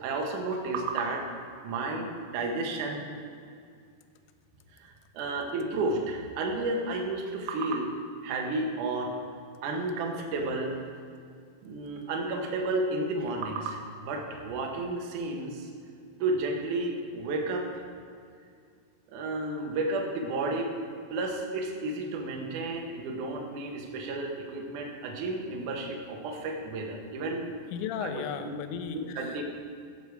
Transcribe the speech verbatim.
I also noticed that my digestion uh, improved. Earlier, I used to feel heavy or uncomfortable, mm, uncomfortable in the mornings, but walking seems to gently wake up, um, wake up the body. Plus, it's easy to maintain. You don't need special equipment. A gym membership or perfect weather. Even Yeah, yeah, very. continue.